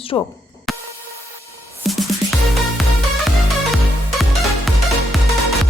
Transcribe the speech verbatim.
stroke.